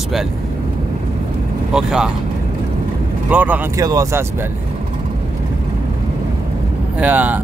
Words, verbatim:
بالي وكا لو رقنكيdu waa saas baa يا